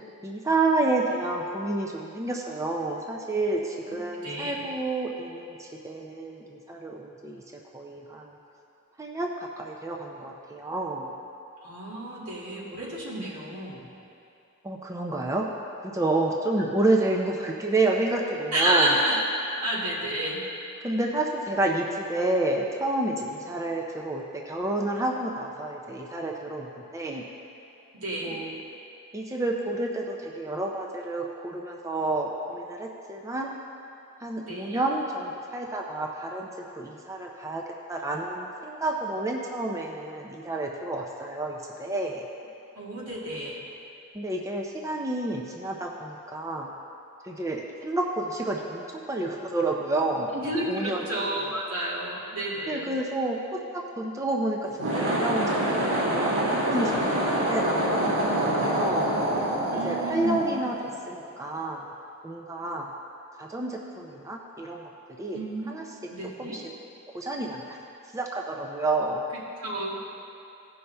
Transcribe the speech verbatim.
이사에 대한 고민이 좀 생겼어요. 사실 지금 네. 살고 있는 집에는 이사를 온 지 이제 거의 한 팔 년 가까이 되어 가는 것 같아요. 아 네. 오래되셨네요. 어 그런가요? 그죠. 좀 오래된 것 같긴 해요, 생각해 보면. 아 네네. 근데 사실 제가 이 집에 처음 이제 이사를 들어올 때 결혼을 하고 나서 이제 이사를 들어온 건데 네. 뭐 이 집을 고를 때도 되게 여러 가지를 고르면서 고민을 했지만 한 오 네. 년 정도 살다가 '다른 집으로 이사를 가야겠다.'라는 생각으로 맨 처음에는 이사를 들어왔어요, 이 집에. 어 네네. 근데 이게 시간이 지나다 보니까 되게 생각보다 시간이 엄청 빨리 흐르더라고요, 그 오 그렇죠. 년이. 맞아요. 네 네네. 그래서 후딱 눈 뜨고 보니까 진짜 이사 온 지가 거의 한 십 년 가까이 된 거예요. 이제 팔 년이나 음. 됐으니까 뭔가 가전제품이나 이런 것들이 음. 하나씩 네네. 쪼끔씩 고장이 나기 시작하더라고요. 그쵸.